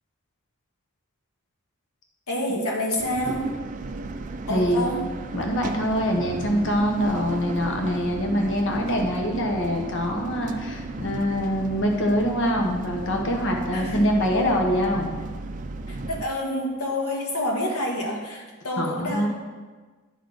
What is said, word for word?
Ê, dạo này sao? Ổn Thì không? vẫn vậy thôi, ở nhà chăm con đồ này nọ này, nhưng mà nghe nói đàn ấy là có ờ, mới cưới đúng không? Rồi có kế hoạch ờ, sinh em bé rồi gì không? Đất ơn tôi, sao mà biết hay vậy? Tôi cũng Họ đang ha.